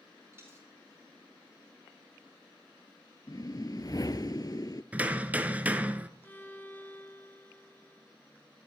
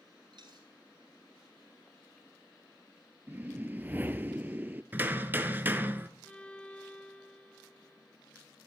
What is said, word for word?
(no speech)